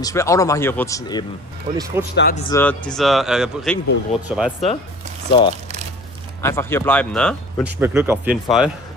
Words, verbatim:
Ich will auch noch mal hier rutschen eben. Und ich rutsche da diese, diese äh, Regenbogenrutsche, weißt du? So. Einfach hier bleiben, ne? Wünscht mir Glück auf jeden Fall.